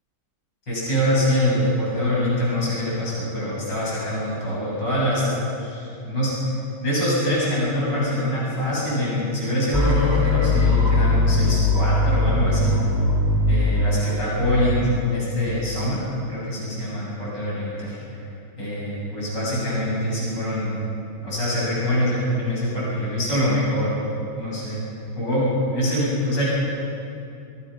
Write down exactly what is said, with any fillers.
Es que ahora sí el portero del Inter no sé qué le pasó, pero estaba sacando todo, todas las, unos, de esos tres que anotó el Barcelona fácil, en- si hubiera sido otro portero, sí quedamos seis cuatro o algo así. Eh, las que tapó en este Sommer, creo que sí se llama el portero del Inter. Eh, pues básicamente sí fueron, o sea, se rifó en ese, en ese partido, hizo lo mejor, no sé, jugó, ese, o sea,